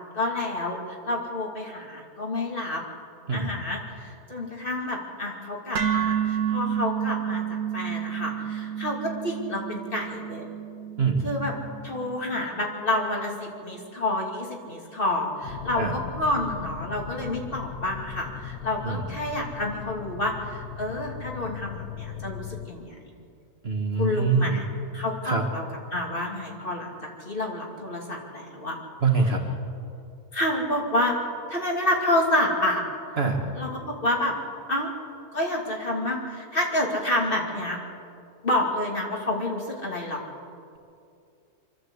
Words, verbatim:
ก็แล้วเราโทรไปหาก็ไม่รับอะฮะจนกระทั่งแบบอะเขากลับมาพอเขากลับมาจากแฟนอะค่ะเขาก็จิกเราเป็นไก่เลยอืมคือแบบโทรหาแบบเราวันละสิบมิส s คอลยี่สิบมิส s คอลเราก็ครับงอนอะเนาะเราก็เลยไม่ตอบบ้างอะค่ะเราก็อืมแค่อยากทำให้เขารู้ว่าเออถ้าโดนทำแบบเนี้ยจะรู้สึกยังไงอืคุณรู้ไหมมเขาตครับอบเรากลับมาว่าไงพอหลังจากที่เรารับโทรศัพท์แล้วอะ ว่าไงครับเขาบอกว่าทำไมไม่รับโทรศัพท์อะอาเราก็บอกว่าแบบอ้าวก็อยากจะทำมั่งถ้าเกิดจะทำแบบเนี้ยบอกเลยนะว่าเขาไม่รู้สึกอะไรหรอก